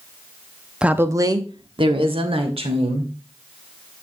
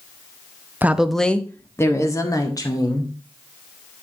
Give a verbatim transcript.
Probably there is a night train.